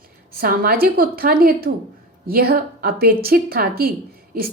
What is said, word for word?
सामाजिक उत्थान हेतु यह अपेक्षित था कि